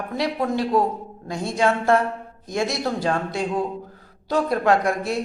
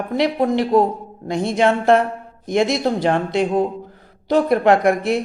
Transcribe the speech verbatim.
अपने पुण्य को नहीं जानता। यदि तुम जानते हो तो कृपा करके